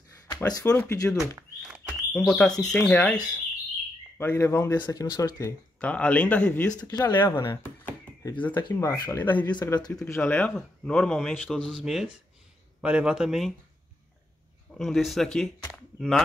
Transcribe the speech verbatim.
Mas se for um pedido, vamos botar assim cem reais, vai levar um desse aqui no sorteio, tá? Além da revista que já leva, né? A revista tá aqui embaixo. Além da revista gratuita que já leva, normalmente todos os meses, vai levar também um desses aqui na